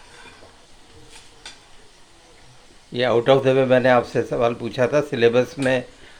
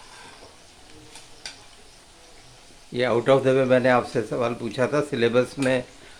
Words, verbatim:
ये out of the way मैंने आपसे सवाल पूछा था, सिलेबस में